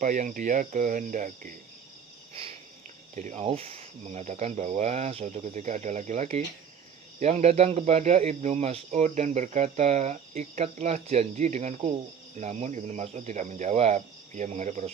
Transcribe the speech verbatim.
apa yang dia kehendaki. Jadi Auf mengatakan bahwa suatu ketika ada laki-laki yang datang kepada Ibnu Mas'ud dan berkata, ikatlah janji denganku. Namun Ibnu Mas'ud tidak menjawab. Ia menghadap Rasulullah